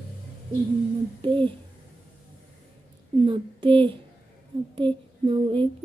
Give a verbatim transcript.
नब्बे नब्बे नब्बे नौ एक